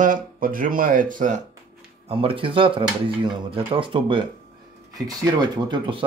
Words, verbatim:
Поджимается амортизатором резиновым для того, чтобы фиксировать вот эту